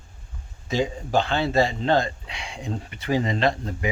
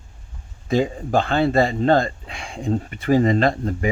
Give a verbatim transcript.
there, behind that nut, and between the nut and the bearing,